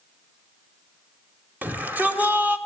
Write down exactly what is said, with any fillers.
Come on!